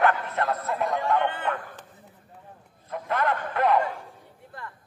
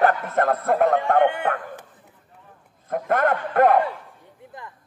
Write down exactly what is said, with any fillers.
Di sana sebelah taruh. Saudara bom.